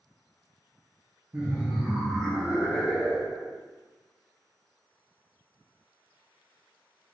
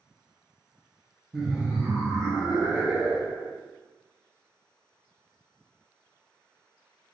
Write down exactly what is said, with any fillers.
(no speech)